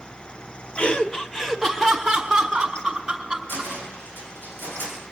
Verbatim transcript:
(no speech)